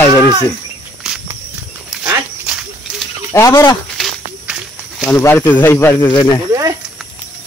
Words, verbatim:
বাড়িতে যাই বাড়িতে যাই না